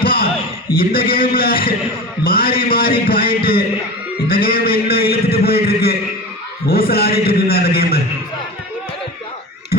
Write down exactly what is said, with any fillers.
இந்த கேம்ல மாறி மாறி பாயிண்ட். இந்த கேம் இன்னும் இழுத்துட்டு போயிட்டு இருக்கு. ஊசலாடிட்டு இருக்குங்க அந்த கேம்.